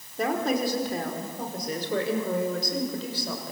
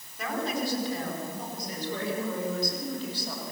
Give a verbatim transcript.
There are places in town, offices, where inquiry would soon produce something.